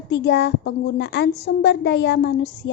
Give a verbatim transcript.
Ketiga, penggunaan sumber daya manusia